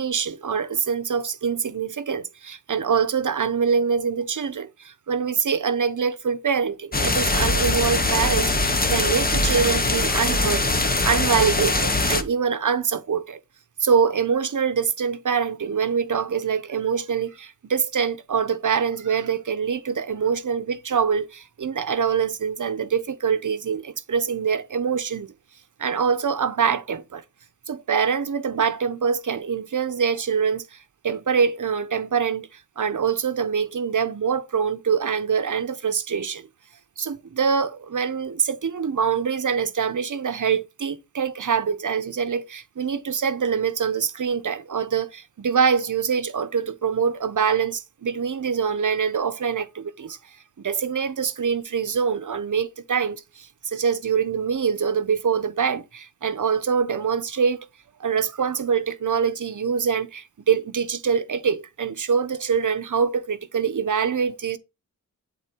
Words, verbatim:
or a sense of insignificance, and also the unwillingness in the children. When we say a neglectful parenting, that is, uninvolved parents can make the children feel unheard, unvalidated, and even unsupported. So, emotional distant parenting, when we talk, is like emotionally distant or the parents where they can lead to the emotional withdrawal in the adolescence and the difficulties in expressing their emotions, and also a bad temper. So parents with bad tempers can influence their children's temperate, uh, temperament, and also the making them more prone to anger and the frustration. So the when setting the boundaries and establishing the healthy tech habits, as you said, like we need to set the limits on the screen time or the device usage, or to, to promote a balance between these online and the offline activities. Designate the screen free zone or make the times, such as during the meals or the before the bed, and also demonstrate a responsible technology use and di- digital ethic, and show the children how to critically evaluate these